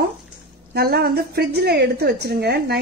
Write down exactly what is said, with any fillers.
நல்லா வந்து ஃப்ரிட்ஜ்ல எடுத்து வச்சிருங்க.